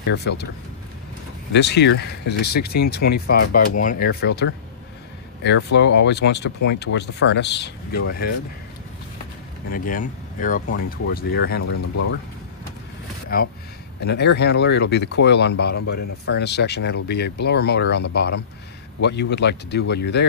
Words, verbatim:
air filter. This here is a sixteen twenty-five by one air filter. Airflow always wants to point towards the furnace. Go ahead, and again, arrow pointing towards the air handler in the blower. Out. In an air handler, it'll be the coil on bottom, but in a furnace section, it'll be a blower motor on the bottom. What you would like to do while you're there